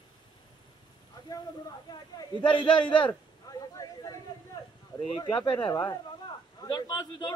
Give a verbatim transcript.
इधर इधर इधर। अरे क्या पहना है भाई?